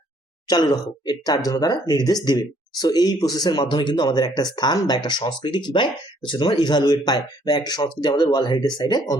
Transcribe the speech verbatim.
চালু রাখো, তার জন্য তারা নির্দেশ দেবে। সো এই প্রসেসের মাধ্যমে কিন্তু আমাদের একটা স্থান বা একটা সংস্কৃতি কি পায় হচ্ছে তোমার ইভালুয়েট পায়, বা একটা সংস্কৃতি আমাদের ওয়ার্ল্ড হেরিটেজ সাইটে